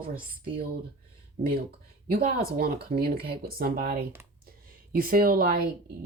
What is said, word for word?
over spilled milk. You guys want to communicate with somebody. You feel like